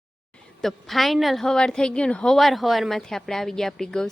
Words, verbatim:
તો ફાઇનલ સવાર થઈ ગયું ને સવાર સવારમાંથી આપણે આવી ગયા આપણી ગૌ